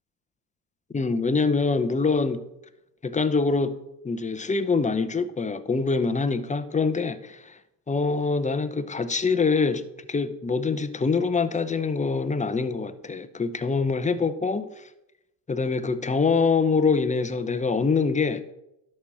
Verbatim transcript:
음, 왜냐면 물론 객관적으로 이제 수입은 많이 줄 거야. 공부에만 하니까. 그런데 어, 나는 그 가치를 이렇게 뭐든지 돈으로만 따지는 거는 아닌 것 같아. 그 경험을 해보고 그다음에 그 경험으로 인해서 내가 얻는 게